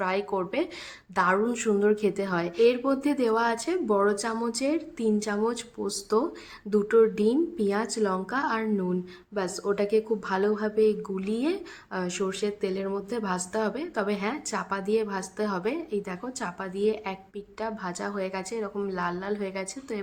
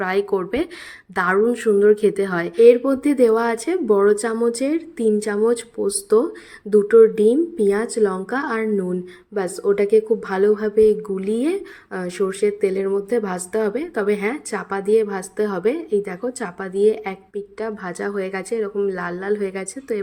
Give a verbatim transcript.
Try করবে, দারুণ সুন্দর খেতে হয়। এর মধ্যে দেওয়া আছে বড় চামচের তিন চামচ পোস্ত, দুটো ডিম, পেঁয়াজ, লঙ্কা আর নুন। ব্যাস ওটাকে খুব ভালোভাবে গুলিয়ে সর্ষের তেলের মধ্যে ভাজতে হবে। তবে হ্যাঁ, চাপা দিয়ে ভাজতে হবে। এই দেখো চাপা দিয়ে এক পিঠটা ভাজা হয়ে গেছে, এরকম লাল লাল হয়ে গেছে। তো